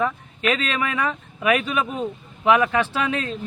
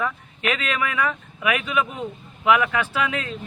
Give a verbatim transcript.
ఏది ఏమైనా రైతులకు వాళ్ళ కష్టాన్ని